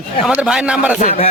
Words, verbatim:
আমাদের ভাইয়ের নাম্বার আছে